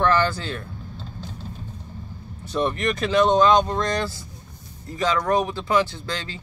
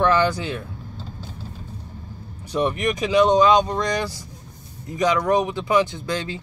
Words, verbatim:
prize here. So if you're Canelo Alvarez, you got to roll with the punches, baby.